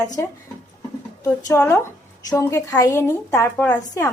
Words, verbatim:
আছে। তো চলো সোমকে খাইয়ে নিই, তারপর আসছি।